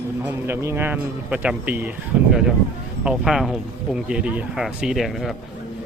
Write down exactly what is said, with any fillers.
บุญห่มจะมีงานประจำปีมันก็จะเอาผ้าห่มองค์เจดีย์ผ้าสีแดงนะครับ